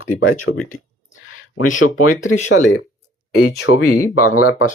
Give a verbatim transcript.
মুক্তি পায় ছবিটি। উনিশশো পঁয়ত্রিশ সালে এই ছবি বাংলার পাশাপাশি